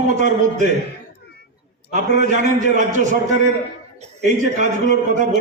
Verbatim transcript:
ক্ষমতার মধ্যে আপনারা জানেন যে রাজ্য সরকারের এই যে কাজগুলোর কথা